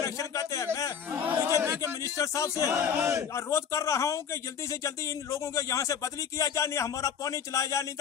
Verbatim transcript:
Election कहते हैं। मैं बीजेपी के मिनिस्टर साहब से रोज कर रहा हूँ कि जल्दी से जल्दी इन लोगों के यहाँ से बदली किया जाए, नहीं हमारा पानी चलाया जाए, नहीं